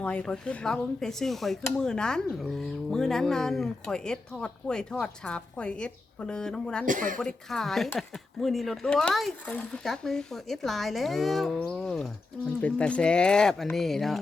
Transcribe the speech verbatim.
หอยข่อยคิดว่าบ่มีไผซื้อข่อยคือมื้อนั้นมื้อนั้นนั่นข่อยเอ็ดทอดกล้วยทอดฉาบข่อยเอ็ดเพลอน้ำมื้อนั้นข่อยบ่ได้ขายมื้อนี้ลดด้วยข่อยรู้จักเลยข่อยเอ็ดหลายแล้วมันเป็นตาแซ่บอันนี้เนาะ